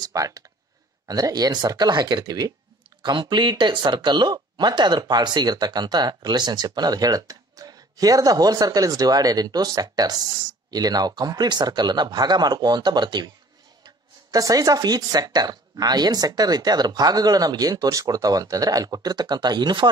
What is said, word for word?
Part ಅಂದ್ರೆ ಏನ್ circle ಹಾಕಿರ್ತೀವಿ ಕಂಪ್ಲೀಟ್ ಸರ್ಕಲ್ ಮತ್ತೆ ಅದ್ರ ಪಾರ್ಟ್ಸಿಗೆ ಇರ್ತಕ್ಕಂಥ ರಿಲೇಶನ್ಶಿಪ್ ಅನ್ನು ಅದು ಹೇಳುತ್ತೆ. Here the whole circle is divided into sectors. ಇಲ್ಲಿ ನಾವು ಕಂಪ್ಲೀಟ್ ಸರ್ಕಲ್ ಅನ್ನ ಭಾಗ ಮಾಡ್ಕೊಂತ ಬರ್ತೀವಿ. The size of each sector, ಆ ಏನ್ ಸೆಕ್ಟರ್ ಐತೆ ಅದ್ರ ಭಾಗಗಳು ನಮ್ಗೆ ಏನ್ ತೋರಿಸ್ಕೊಡ್ತಾವ ಅಂತಂದ್ರೆ ಅಲ್ಲಿ ಕೊಟ್ಟಿರ್ತಕ್ಕಂಥ ಇನ್ಫಾರ್ಮೇಶನ್